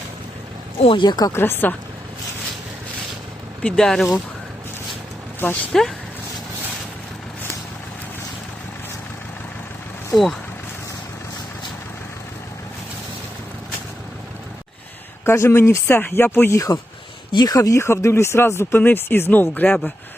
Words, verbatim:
О, яка краса під деревом. Бачите? О! Каже мені, все, я поїхав. Їхав, їхав, дивлюсь, раз зупинився і знов гребе.